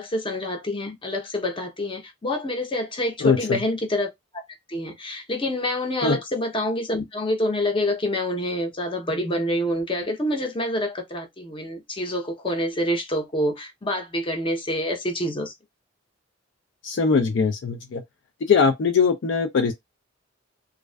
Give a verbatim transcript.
से समझाती हैं, अलग से बताती हैं, बहुत मेरे से अच्छा एक छोटी अच्छा। बहन की तरह व्यवहार रखती हैं। लेकिन मैं उन्हें अलग से अच्छा। बताऊँगी, समझाऊँगी तो उन्हें लगेगा कि मैं उन्हें ज़्यादा बड़ी बन रही हूँ उनके आगे, तो मुझे मैं ज़रा कतराती हूँ इन चीज़ों को खोने से, रिश्तों को, बात बिगड़ने से, ऐसी चीज़ों से। समझ गया, समझ गया। देखिए, आपने जो अपना परिस